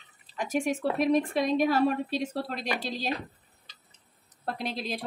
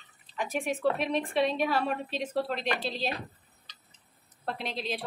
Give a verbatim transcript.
अच्छे से इसको फिर मिक्स करेंगे हम और फिर इसको थोड़ी देर के लिए पकने के लिए